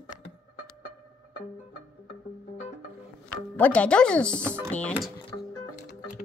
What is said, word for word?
What? That doesn't stand.